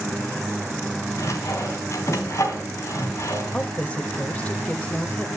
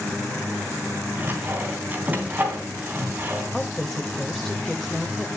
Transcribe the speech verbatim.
I'll place it first, it gives no hit.